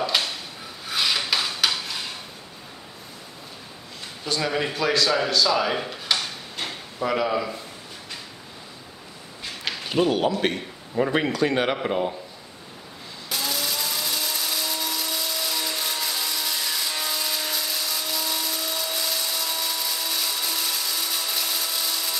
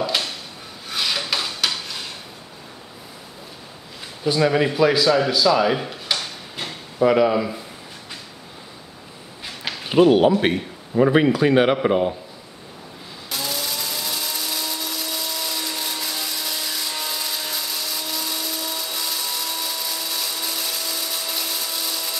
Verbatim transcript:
Doesn't have any play side to side, but um, it's a little lumpy. I wonder if we can clean that up at all.